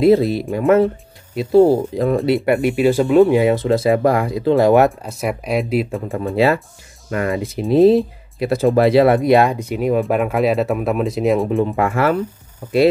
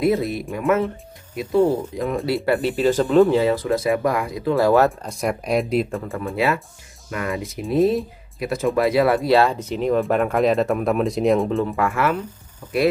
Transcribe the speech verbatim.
diri. Memang itu yang di, di video sebelumnya yang sudah saya bahas itu lewat set edit teman-teman ya. Nah di sini kita coba aja lagi ya. Di sini barangkali ada teman-teman di sini yang belum paham. Oke.